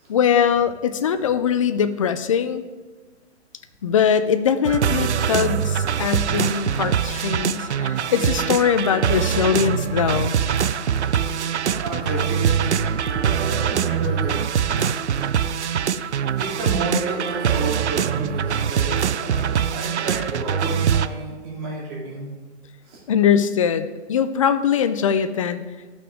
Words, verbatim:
Well, it's not overly depressing, but it definitely tugs at the heartstrings. It's a story about resilience, though. Understood. You'll probably enjoy it then.